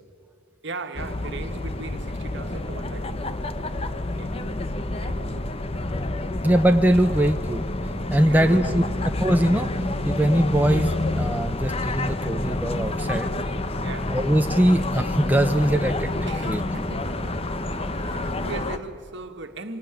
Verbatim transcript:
Yeah, yeah, the range between sixty thousand to one lakh. Yeah, but they look very cute. And that is, suppose, you know, if any boy is uh, just taking the cozy dog outside, obviously uh, girls will get attracted to it. Yeah, they look so good. And